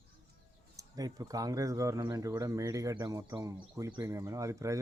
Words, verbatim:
ఇప్పుడు కాంగ్రెస్ గవర్నమెంట్ కూడా మేడిగడ్డ మొత్తం కూలిపోయింది కదా మేడం, అది ప్రజలు